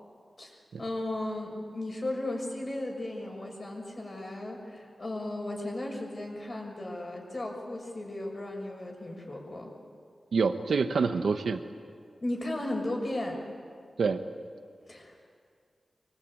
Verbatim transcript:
嗯，你说这种系列的电影，我想起来，呃，我前段时间看的《教父》系列，我不知道你有没有听说过？有这个看了很多遍。你看了很多遍，对，